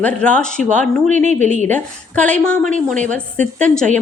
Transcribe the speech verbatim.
ரா சிவா நூலினை வெளியிட கலைமாமணி முனைவர் சித்தன் ஜெயம்